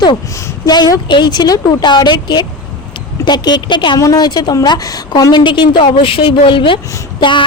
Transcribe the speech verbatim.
তো যাই হোক, এই ছিল টু টাওয়ারের কেক। তা কেকটা কেমন হয়েছে তোমরা কমেন্টে কিন্তু অবশ্যই বলবে। তা